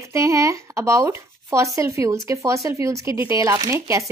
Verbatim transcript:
देखते हैं about fossil fuels के फॉसिल फ्यूल्स की डिटेल आपने कैसे